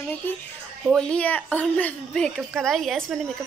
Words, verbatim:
में कि होली है और मैं मेकअप करा। यस मैंने मेकअप